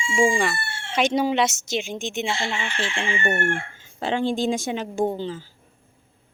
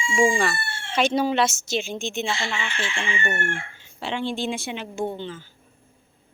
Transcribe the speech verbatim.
bunga. Kahit nung last year, hindi din ako nakakita ng bunga. Parang hindi na siya nagbunga.